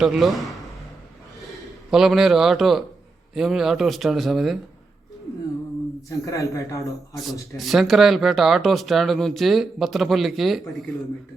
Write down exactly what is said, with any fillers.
ట్రాక్టర్లు పొలమనేరు ఆటో ఏమి auto stand sir అది శంకరాయలపేట auto auto stand శంకరాయలపేట auto stand నుంచి బత్తనపల్లికి పది కిలోమీటర్